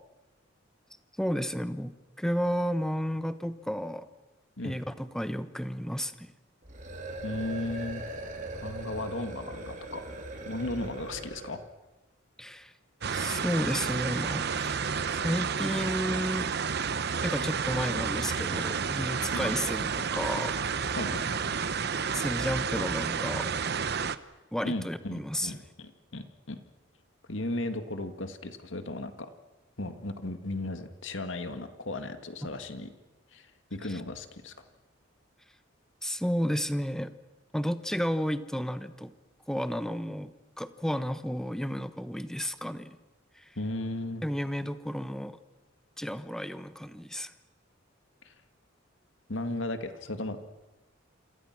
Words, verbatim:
そうですね。僕は漫画とかうん。映画とかよく見ますね。うーん。漫画はどんな漫画とか、どんな漫画が好きですか？そうですね。まあ、最近、てかちょっと前なんですけど、呪術廻戦とか、はい。普通にジャンプの漫画、うんうん割と読みまうんすね。うんうん。有名どころが好きですか？それともなんか、もうなんかみんな知らないようなコアなやつを探しに行くのが好きですか？そうですね。まあ、どっちが多いとなると、コアなのも、かコアな方を読むのが多いですかね。うーでもん。有名どころもちらほら読む感じです。漫画だけそれとも